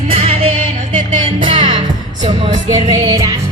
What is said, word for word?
Nadie nos detendrá, somos guerreras.